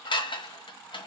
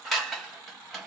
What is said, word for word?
(no speech)